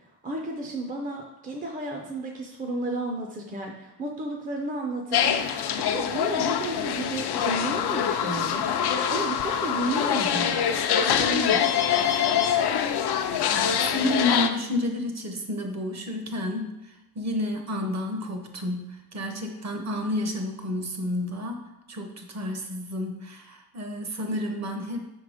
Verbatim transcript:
Arkadaşım bana kendi hayatındaki sorunları anlatırken mutluluklarını anlatırken böyle anlatırken düşünceler içerisinde boğuşurken yine andan koptum. Gerçekten anı yaşama konusunda çok tutarsızım. Ee, sanırım ben hep